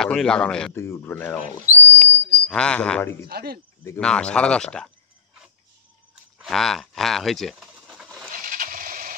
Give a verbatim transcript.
এখনই লাগানো যাবে। উঠবে না হ্যাঁ হ্যাঁ না সাড়ে দশটা হ্যাঁ হ্যাঁ হয়েছে।